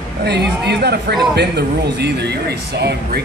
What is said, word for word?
He's, he's not afraid to bend the rules either. You already saw him break